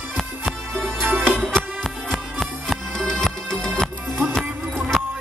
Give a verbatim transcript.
(no speech)